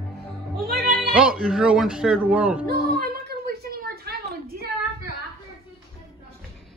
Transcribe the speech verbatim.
Oh my god! Oh, you sure want to save the world? No, I'm not gonna waste any more time on it. These are after after.